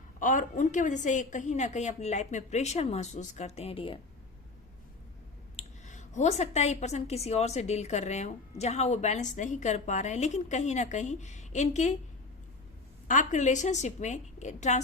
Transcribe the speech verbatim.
और उनके वजह से कहीं ना कहीं अपनी लाइफ में प्रेशर महसूस करते हैं डियर। हो सकता है ये पर्सन किसी और से डील कर रहे हो जहां वो बैलेंस नहीं कर पा रहे हैं, लेकिन कहीं ना कहीं इनके आपके रिलेशनशिप में ट्रांस